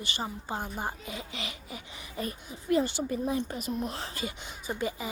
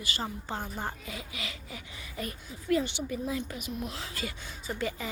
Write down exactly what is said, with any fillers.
Szampana, ej, ej, ej, wiem sobie najpierw mówię sobie, ej.